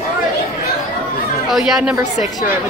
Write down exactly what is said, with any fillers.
Oh yeah, number six, you're right.